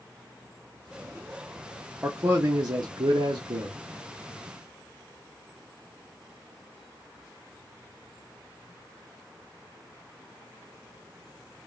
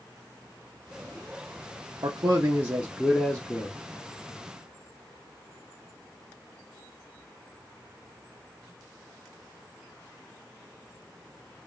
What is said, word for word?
Our clothing is as good as good.